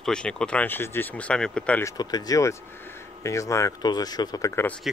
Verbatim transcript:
источник. Вот раньше здесь мы сами пытались что-то делать. Я не знаю, кто за счет это городских